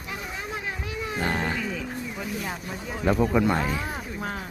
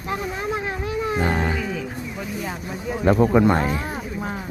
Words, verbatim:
นะแล้วพบกันใหม่